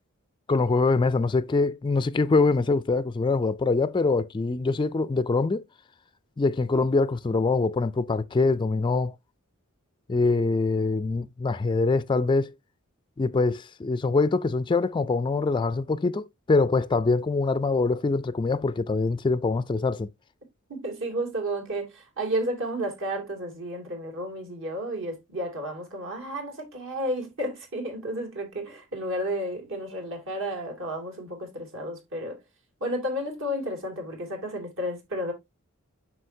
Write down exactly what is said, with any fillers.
con los juegos de mesa. No sé qué, no sé qué juegos de mesa ustedes acostumbran a jugar por allá, pero aquí yo soy de, Colo- de Colombia y aquí en Colombia acostumbramos a jugar, por ejemplo, parqués, dominó, eh, ajedrez tal vez. Y pues eh, son jueguitos que son chéveres como para uno relajarse un poquito, pero pues también como un arma de doble filo, entre comillas, porque también sirven para uno estresarse. Sí, justo como que ayer sacamos las cartas así entre mis roomies y yo y, es- y acabamos como, ah, no sé qué, y así, entonces creo que en lugar de que nos relajara, acabamos un poco estresados, pero bueno, también estuvo interesante porque sacas el estrés, pero